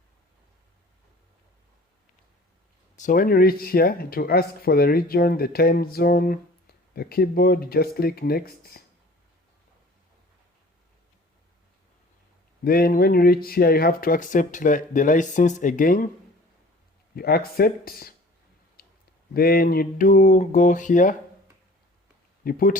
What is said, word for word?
So when you reach here, it will ask for the region, the time zone, the keyboard. You just click next. Then when you reach here, you have to accept the, the license again. You accept. Then you do go here. You put